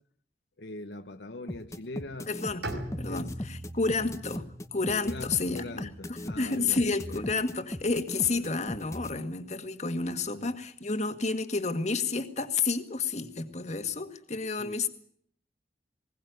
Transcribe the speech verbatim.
Eh, la Patagonia chilena. Perdón, perdón. Curanto, Curanto, Curanto se llama. Curanto. Ah, Sí, el curanto. Es exquisito, ah, no, realmente rico. Y una sopa. Y uno tiene que dormir siesta, sí o sí. Después de eso, tiene que dormir